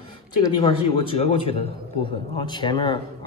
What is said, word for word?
这个地方是有个折过去的部分啊，前面